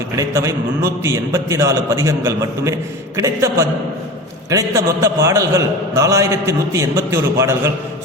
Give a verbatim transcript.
கிடைத்தவை முன்னூற்றி எண்பத்தி நாலு பதிகங்கள் மட்டுமே. கிடைத்த ப கிடைத்த மொத்த பாடல்கள் நாலாயிரத்தி நூற்றி எண்பத்தி ஒரு பாடல்கள்.